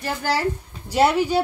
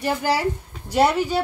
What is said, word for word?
जय ब्रांड जय विजय।